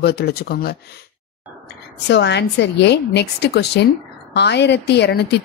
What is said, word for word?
வச்சுக்கோங்க. So answer A. Next question, ஆயிரத்தி இரநூத்தி